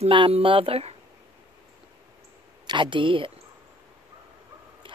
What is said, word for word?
my mother. I did.